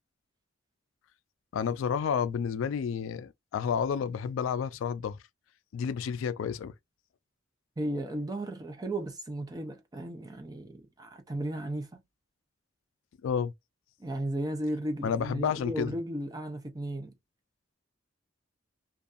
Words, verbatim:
انا بصراحه بالنسبه لي احلى عضله بحب العبها بصراحه الظهر. دي اللي بشيل فيها كويس قوي. هي الظهر حلوة بس متعبة، فاهم يعني، تمرينة عنيفة. اه، يعني زيها زي ما الرجل انا كده، بحبها هي عشان هي كده. والرجل أعنف اتنين.